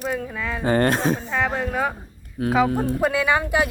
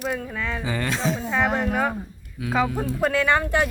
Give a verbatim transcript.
เบิ่งนะเบิ่งท่าเบิ่งเนาะเขาเพิ่นเพิ่นแนะนำเจ้า